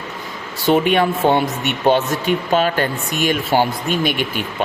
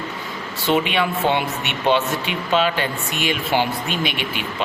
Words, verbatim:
Sodium forms the positive part and Cl forms the negative part.